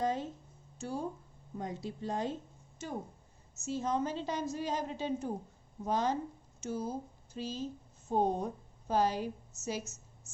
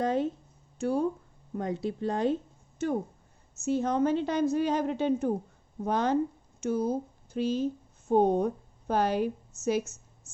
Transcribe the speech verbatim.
two, multiply two. See how many times we have written two. one, two, three, four, five, six,